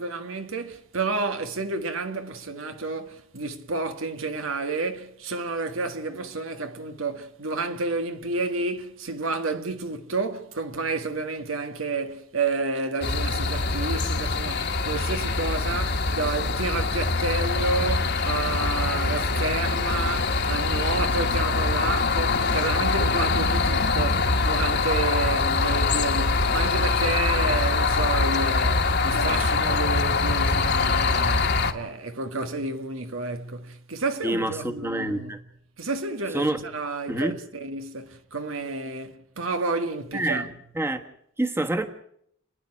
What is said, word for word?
veramente, però essendo grande appassionato di sport in generale, sono le classiche persone che appunto durante le Olimpiadi si guarda di tutto, compreso ovviamente anche eh, la ginnastica artistica, qualsiasi cosa, dal tiro al piattello alla scherma, al nuoto, al tiro all'arco, che veramente mi guardo di tutto durante le Olimpiadi, anche perché non so, il, il fascino è, è qualcosa di unico, ecco. Chissà se sì, ma assolutamente. Chissà se un giorno Sono... ci sarà il mm-hmm. tennis come prova olimpica. Eh, eh, chissà, sarebbe